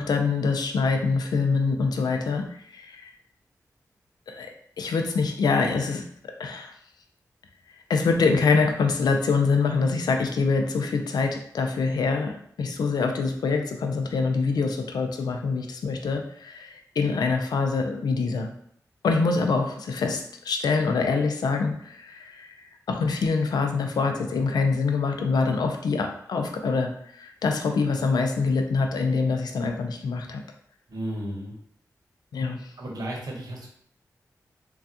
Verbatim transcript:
dann das Schneiden, Filmen und so weiter. Äh, ich würde es nicht ja, es ist es würde in keiner Konstellation Sinn machen, dass ich sage, ich gebe jetzt so viel Zeit dafür her, mich so sehr auf dieses Projekt zu konzentrieren und die Videos so toll zu machen, wie ich das möchte, in einer Phase wie dieser. Und ich muss aber auch feststellen oder ehrlich sagen, auch in vielen Phasen davor hat es jetzt eben keinen Sinn gemacht und war dann oft die Aufgabe oder das Hobby, was am meisten gelitten hat, in dem, dass ich es dann einfach nicht gemacht habe. Mhm. Ja. Aber gleichzeitig hast